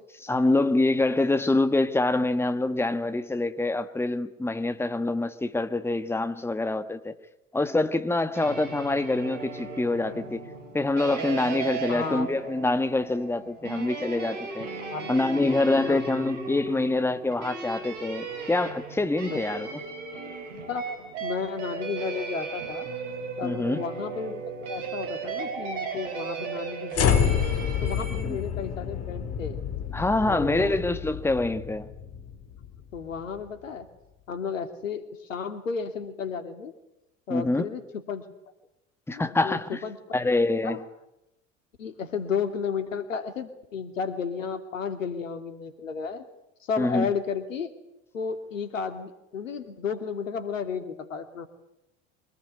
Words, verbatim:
हम लोग ये करते थे शुरू के चार महीने, हम लोग जनवरी से लेके अप्रैल महीने तक हम लोग मस्ती करते थे, एग्जाम्स वगैरह होते थे। और उसके बाद कितना अच्छा होता था, हमारी गर्मियों की छुट्टी हो जाती थी। फिर हम लोग अपने नानी घर चले जाते, तुम भी हाँ अपने नानी घर चले जाते थे, हम भी चले जाते थे। और नानी घर रहते थे हम लोग, एक महीने रह के वहां से आते थे। क्या अच्छे दिन थे यार वो। था, मैं नानी के घर जब जाता था तब हम्म। वहाँ पे ऐसा होता था ना कि जैसे वहाँ पे नानी की जगह थी, तो वहाँ पे मेरे कई सारे फ्रेंड थे। हाँ हाँ, तो मेरे भी दोस्त लोग थे वहीं पे। तो वहाँ पे पता है हम लोग ऐसे शाम को ही ऐसे निकल जाते थे, अ, हम्म। खेलने छुपन छुपाई। तो छुपन छुपाई अरे। में ऐसा कि ऐसे दो किलोमीटर का ऐसे तीन चार गलियां पांच गलियां होंगी मुझे तो लग रहा है, सब हम्म। ऐड करके वो एक आदमी, दो किलोमीटर का पूरा रेंज होता था इतना।